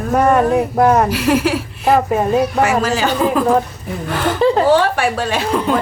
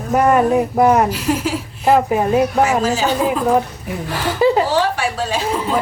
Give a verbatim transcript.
บ้านเลขบ้านเก้าแปดเลขบ้านไม่ใช่เลขรถโอ้ไปเบอร์แล้ว